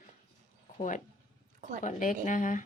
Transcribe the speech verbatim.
ขวดขวดเล็กนะคะ